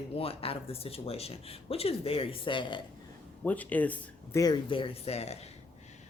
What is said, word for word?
want out of the situation, which is very sad, which is very, very sad.